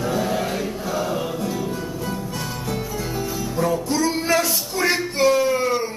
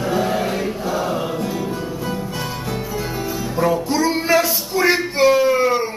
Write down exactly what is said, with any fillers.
Procuro na escuridão